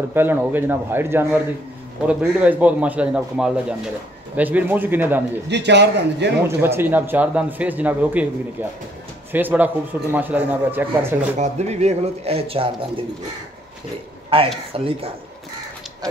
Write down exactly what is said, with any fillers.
पहलन हो गए जनाब हाइट जानवर दी और ब्रीड वाइज बहुत माशाल्लाह जनाब कमाल का जानवर है। बेशबीर मूँह कितने दान जी? जी चार दान जी। मूँह बच्चे जनाब चार दान। फेस जनाब रोकी ने क्या फेस बड़ा खूबसूरत माशाल्लाह जनाब चेक कर सकते। कद भी देख लो, चार दान भी